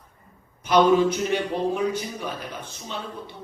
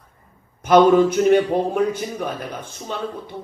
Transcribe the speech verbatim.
바울은 주님의 복음을 증거하다가 수많은 고통을